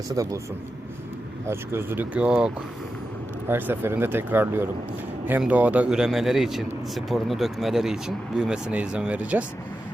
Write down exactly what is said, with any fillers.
Nasıl da bulsun. Açgözlülük yok. Her seferinde tekrarlıyorum. Hem doğada üremeleri için, sporunu dökmeleri için büyümesine izin vereceğiz.